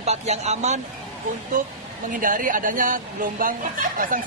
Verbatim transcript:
tempat yang aman untuk menghindari adanya gelombang pasang